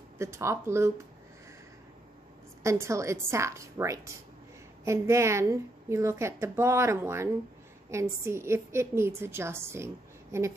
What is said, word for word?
the top loop until it sat right. And then you look at the bottom one and see if it needs adjusting. And if